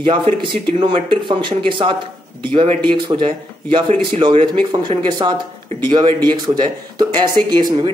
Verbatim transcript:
या फिर किसी ट्रिग्नोमेट्रिक फंक्शन के साथ dy बाई डी एक्स हो जाए, या फिर किसी लॉगरिथमिक फंक्शन के साथ dy बाई डी एक्स हो जाए, तो ऐसे केस में भी